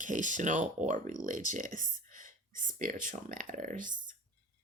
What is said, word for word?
educational or religious, spiritual matters.